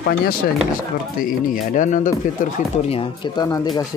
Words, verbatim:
Apanya seperti ini ya. Dan untuk fitur-fiturnya kita nanti kasih